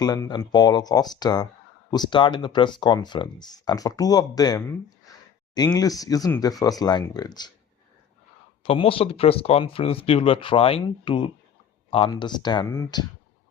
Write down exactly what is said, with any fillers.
Lachlan and Paul Costa, who starred in the press conference. And for two of them, English isn't their first language. For most of the press conference, people were trying to understand